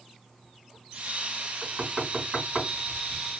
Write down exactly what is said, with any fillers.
(no speech)